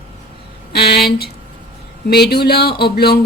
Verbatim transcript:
and medulla oblongata